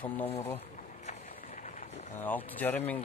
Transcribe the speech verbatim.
номеру алты жарым миң